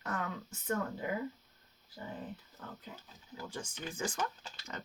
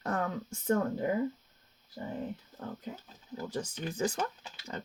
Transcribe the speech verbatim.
um, cylinder. Should I, okay, we'll just use this one. Okay.